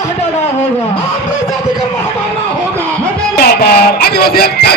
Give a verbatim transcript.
हटाना होगा, हटाना होगा, आदिवासी एकता